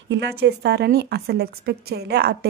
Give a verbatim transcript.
ఇలా చేస్తారని అసలు ఎక్స్పెక్ట్ చేయలే. ఆ